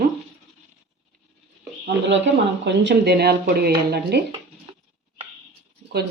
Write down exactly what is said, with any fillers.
అందులోకి మనం కొంచెం ధనియాల పొడి వేయాలండి. కొంచెం